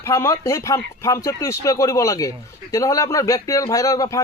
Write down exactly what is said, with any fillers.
ফাৰ্মত সেই farm farm চেটটো spray কৰিব লাগে, তেনেহ'লে আপোনাৰ বেক্টেৰিয়েল ভাইৰাছ বা